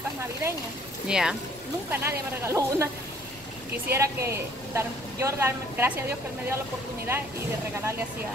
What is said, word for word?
navideñas. Ya. Yeah. Nunca nadie me regaló una. Quisiera que dar, yo darme, gracias a Dios que él me dio la oportunidad y de regalarle así a